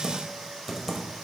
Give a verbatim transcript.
(no speech)